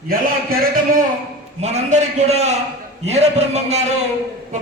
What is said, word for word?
ఎలా కెరటమో మనందరికి కూడా ఈరబ్రహ్మం గారు